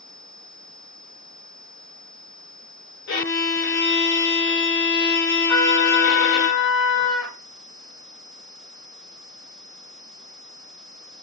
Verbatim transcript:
(no speech)